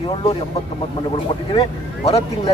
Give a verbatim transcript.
ಏಳ್ನೂರ ಎಂಬತ್ತೊಂಬತ್ತು ಮನೆಗಳು ಕೊಟ್ಟಿದ್ದೀವಿ. ಬರೋ ತಿಂಗಳಲ್ಲಿ